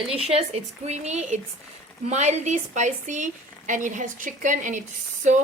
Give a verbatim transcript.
delicious. It's creamy, it's mildly spicy, and it has chicken, and it's so